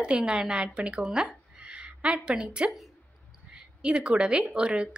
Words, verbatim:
தேங்காய் எண்ணெய் ஆட் பண்ணிக்கோங்க. ஆட் பண்ணிவிட்டு இது கூடவே ஒரு